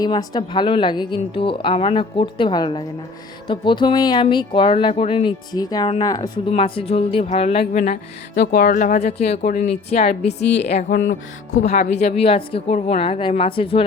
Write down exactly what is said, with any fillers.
এই মাছটা ভালো লাগে, কিন্তু আমার না করতে ভালো লাগে না। তো প্রথমেই আমি করলা করে নিচ্ছি, কেননা শুধু মাছের ঝোল দিয়ে ভালো লাগবে না, তো করলা ভাজা খেয়ে করে নিচ্ছি। আর বেশি এখন খুব হাবিজাবিও আজকে করব না, তাই মাছের ঝোল